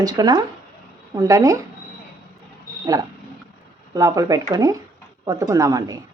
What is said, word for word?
ఉంచుకున్న ఉండని ఇలా లోపల పెట్టుకొని ఒత్తుకుందామండి.